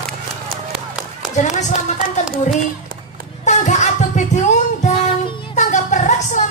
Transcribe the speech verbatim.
Jenengan selamatan kenduri. Tangga adat diundang, tangga perek